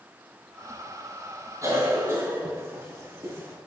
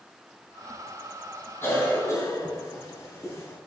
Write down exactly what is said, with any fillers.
(no speech)